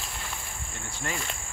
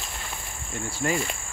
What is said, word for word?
and it's native.